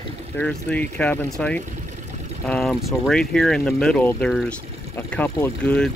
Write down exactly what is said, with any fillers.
There's the cabin site. Um, so right here in the middle, there's a couple of good